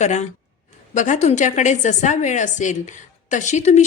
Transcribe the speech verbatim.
करा. बघा तुमच्याकडे जसा वेळ असेल तशी तुम्ही